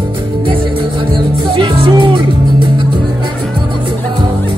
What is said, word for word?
C'est Soul.